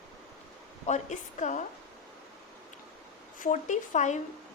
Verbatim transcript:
और इसका पैंतालीस